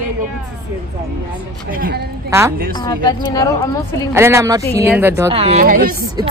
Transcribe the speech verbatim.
Huh? Uh, but and then I'm not feeling the dog thing. It's, it's